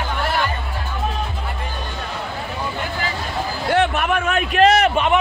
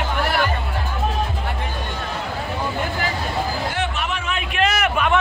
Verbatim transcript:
বাবার ভাইকে বাবা